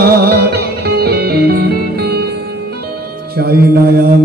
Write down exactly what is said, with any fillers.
চাই না।